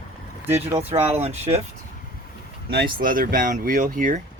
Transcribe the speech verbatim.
Digital throttle and shift. Nice leather bound wheel here.